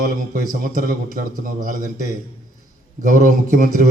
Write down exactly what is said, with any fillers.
ముప్పై సంవత్సరాలు కొట్లాడుతున్నారు రాలేదంటే గౌరవ ముఖ్యమంత్రి